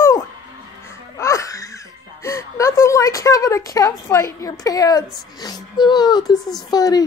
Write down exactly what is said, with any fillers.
Nothing like having a cat fight in your pants. Oh, this is funny.